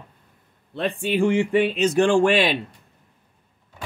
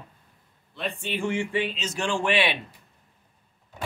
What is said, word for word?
Let's see who you think is going to win.